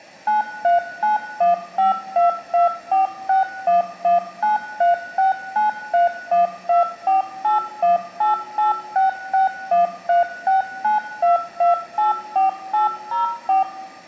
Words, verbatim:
(no speech)